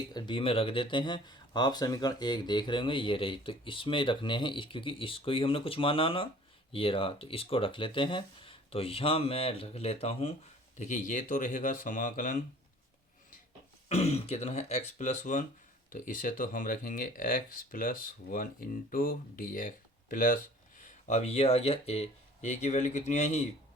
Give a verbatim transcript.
D में रख देते हैं। आप समीकरण एक देख रहे होंगे, ये रही, तो इसमें रखने हैं इस, क्योंकि इसको ही हमने कुछ माना ना, ये रहा, तो इसको रख लेते हैं। तो यहाँ मैं रख लेता हूँ, देखिए ये तो रहेगा समाकलन कितना है, एक्स प्लस वन, तो इसे तो हम रखेंगे x plus one into D x plus, अब ये आ गया ए, ए की वैल्यू कितनी आई,